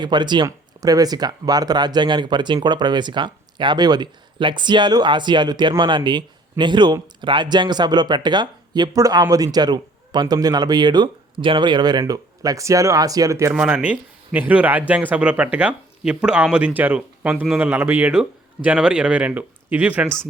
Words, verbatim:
పరిచయం ప్రవేశిక, భారత రాజ్యాంగానికి పరిచయం కూడా ప్రవేశిక. యాభైవది లక్ష్యాలు ఆశయాలు తీర్మానాన్ని నెహ్రూ రాజ్యాంగ సభలో పెట్టగా ఎప్పుడు ఆమోదించారు? పంతొమ్మిది నలభై ఏడు జనవరి ఇరవై రెండు. లక్ష్యాలు ఆశయాలు తీర్మానాన్ని నెహ్రూ రాజ్యాంగ సభలో పెట్టగా ఎప్పుడు ఆమోదించారు? పంతొమ్మిది వందల నలభై ఏడు జనవరి ఇరవై రెండు. ఇవి ఫ్రెండ్స్